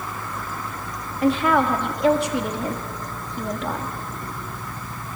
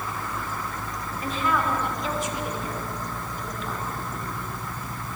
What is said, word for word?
And how have you ill-treated him? He went on.